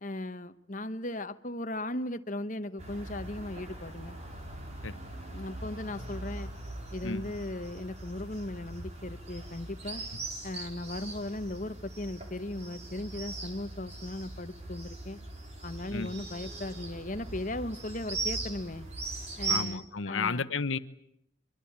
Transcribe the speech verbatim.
அ நான் வந்து அப்போ ஒரு ஆன்மீகத்தில வந்து எனக்கு கொஞ்சம் அதிகமா ஈடுபாடுங்க. சரிங்க. அப்போ வந்து நான் சொல்றேன், இது ம். வந்து எனக்கு முருகன் மேல நம்பிக்கை இருக்கு. கண்டிப்பா ம். அ நான் வரும்போதெல்லாம் இந்த ஊர பத்தி எனக்கு தெரியுங்க. தெரிஞ்சு தான் சண்முக கவசம்லாம் நான் படிச்சுட்டு வந்திருக்கேன். அதனால நீங்க ம். ஒண்ணும் பயப்படாதீங்க. ஏன்னா இப்ப எதையாவது ஒண்ணு சொல்லி அவர தேத்தணுமே. அ ஆமா, ஆமா. ஆ. அந்த டைம் நீ